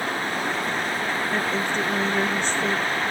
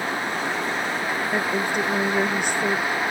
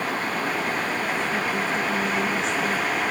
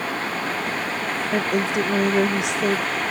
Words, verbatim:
That instantly where he stood